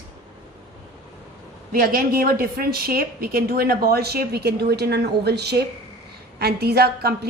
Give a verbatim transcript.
We again gave a different shape. We can do in a ball shape, we can do it in an oval shape, and these are complete